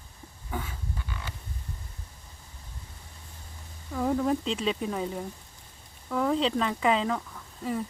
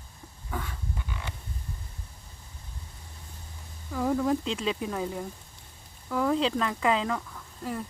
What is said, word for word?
โอ้ดูมันติดเล็บพี่หน่อยเหลืองโอ้เห็ดนางไก่เนาะเออ